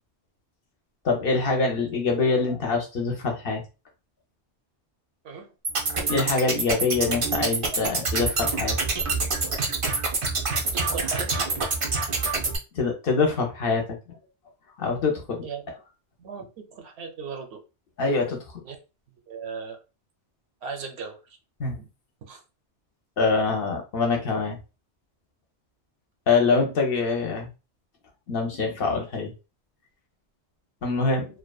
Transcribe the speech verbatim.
طب ايه الحاجة الإيجابية اللي انت عاوز تضيفها لحياتك؟ مم. ايه الحاجة الإيجابية اللي انت عايز تضيفها لحياتك؟ تدخل حياتي تد- تضيفها في حياتك أو تدخل. يعني آه، تدخل حياتي برضه. أيوة تدخل. آه، عايز أتجوز. آه وأنا كمان. آه لو انت ج- أنا مش هينفع أقولها دي. المهم